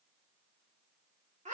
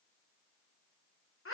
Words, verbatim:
(no speech)